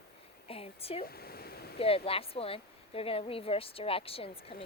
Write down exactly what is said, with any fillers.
and two. Good, last one. They're going to reverse directions coming